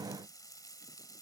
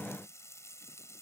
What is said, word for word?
(no speech)